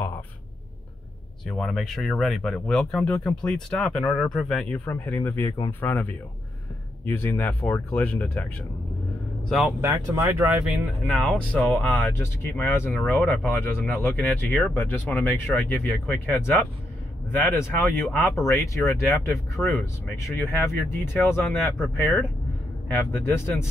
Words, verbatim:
off. So you want to make sure you're ready, but it will come to a complete stop in order to prevent you from hitting the vehicle in front of you using that forward collision detection. So back to my driving now. So uh, just to keep my eyes on the road, I apologize I'm not looking at you here, but just want to make sure I give you a quick heads up. That is how you operate your adaptive cruise. Make sure you have your details on that prepared, have the distance